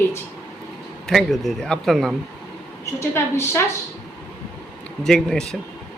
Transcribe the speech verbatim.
পেয়েছি। Thank you দিদি। আপনার নাম? সুচেতা বিশ্বাস। যেখানে এসেছেন